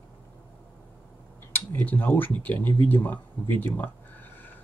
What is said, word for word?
эти наушники, они, видимо, видимо,